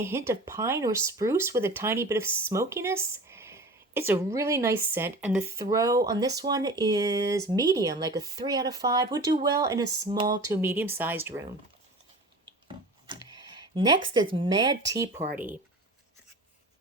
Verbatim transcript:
a hint of pine or spruce with a tiny bit of smokiness. It's a really nice scent, and the throw on this one is medium, like a three out of five. Would do well in a small to medium-sized room. Next is Mad Tea Party.